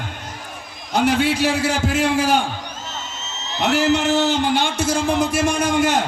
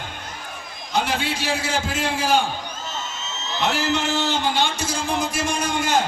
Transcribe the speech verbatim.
அந்த வீட்டுல இருக்கிற பெரியவங்க தான். அதே மாதிரிதான் நம்ம நாட்டுக்கு ரொம்ப முக்கியமானவங்க.